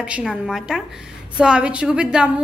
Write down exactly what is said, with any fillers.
Collection అన్నమాట. So అవి చూపిద్దాము.